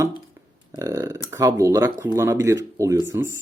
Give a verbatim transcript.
e, kablo olarak kullanabilir oluyorsunuz.